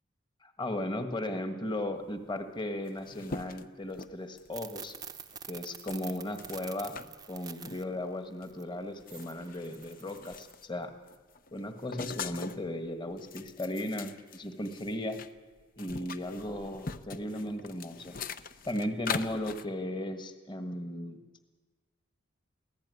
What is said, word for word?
Ah, bueno, por ejemplo, el Parque Nacional de los Tres Ojos, que es como una cueva con un río de aguas naturales que emanan de, de rocas. O sea, una cosa sumamente bella. El agua es cristalina, súper fría y algo terriblemente hermoso. También tenemos lo que es em,